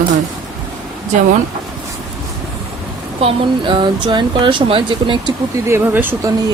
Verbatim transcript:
হয়। যেমন common join করার সময় যে কোনো একটি পুঁতি দিয়ে এভাবে সুতা নিয়ে